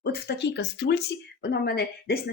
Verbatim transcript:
от в такій каструльці, вона в мене десь на